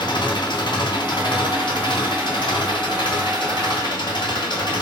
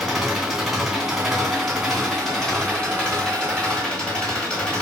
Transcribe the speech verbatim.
(no speech)